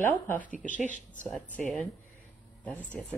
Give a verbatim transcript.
glaubhaft die Geschichten zu erzählen, das ist jetzt